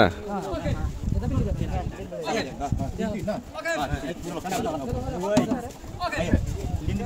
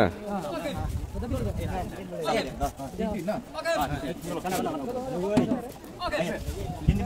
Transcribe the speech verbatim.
Oke.